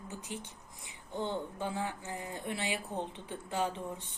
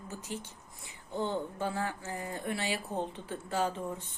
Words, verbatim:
butik. O bana e, ön ayak oldu daha doğrusu.